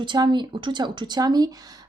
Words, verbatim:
uczuciami, uczucia uczuciami,